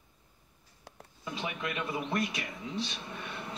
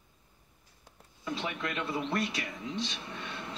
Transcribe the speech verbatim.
Played great over the weekends.